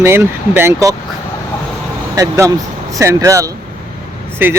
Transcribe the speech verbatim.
main Bangkok একদম central সেই